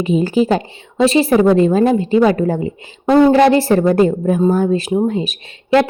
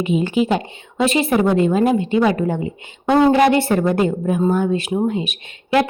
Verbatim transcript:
घेईल की काय अशी सर्व देवांना भीती वाटू लागली. मग इंद्रादी सर्व देव ब्रह्मा विष्णू महेश या